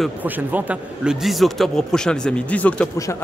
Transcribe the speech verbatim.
Prochaine vente, hein, le dix octobre prochain, les amis. dix octobre prochain.